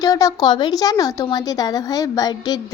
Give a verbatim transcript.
ভিডিওটা কবের জানো? তোমাদের দাদাভাইয়ের বার্থডে